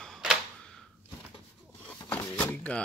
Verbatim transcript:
We got